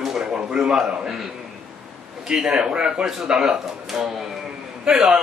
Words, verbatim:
僕ねこのブルーマーダーをね、うん、聞いてね俺はこれちょっとダメだったんだよね、うん、だけどあの